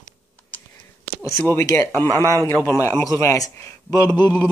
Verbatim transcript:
Let's see what we get. I'm I'm, I'm gonna open my I'm gonna close my eyes.